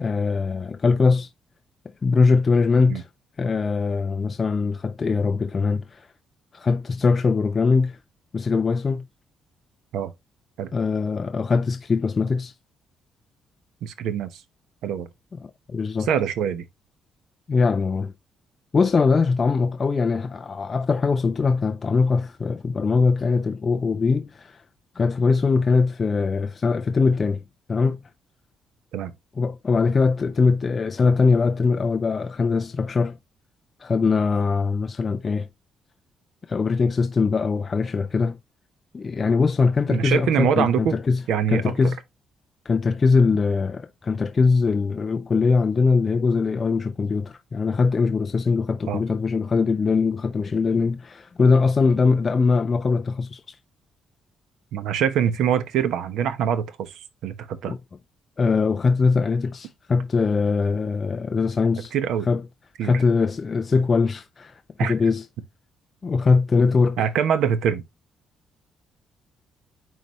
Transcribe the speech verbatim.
كالكلاس، بروجكت مانجمنت. مم. مثلا خدت ايه يا ربي كمان، خدت structural programming بس كان بايثون. اه حلو. آه، خدت discrete mathematics. سكرين ناس حلو برضه. سهلة بالظبط. شوية دي. يعني بص انا مبقاش اتعمق قوي يعني، اكتر حاجه وصلت لها كانت عميقه في في البرمجه، كانت الاو او بي، كانت في بايثون، كانت في في, سنة في الترم الثاني. تمام. تمام. وبعد كده الترم الت- سنه تانية بقى، الترم الاول بقى خدنا ستراكشر، خدنا مثلا ايه اوبريتنج سيستم بقى وحاجات شبه كده. يعني بص انا كان أنا تركيزي شايف إن اكتر، المواد كان كان عندكم تركيز كان يعني تركيز أكتر. كان تركيز ال كان تركيز ال- الكليه عندنا اللي هي جزء الاي اي مش الكمبيوتر. يعني انا خدت ايمج بروسيسنج، وخدت اه كمبيوتر فيجن، وخدت ديب ليرنينج، وخدت ماشين ليرنينج. كل ده اصلا ده ده ما ما قبل التخصص اصلا. ما أنا شايف إن في مواد كتير بقى عندنا إحنا بعد التخصص اللي أنت خدتها. آه، وخدت داتا اناليتكس، خدت داتا ده ساينس، كتير أوي. خدت خدت كتير. سيكوال داتابيز، وخدت نتورك. يعني كام مادة في الترم؟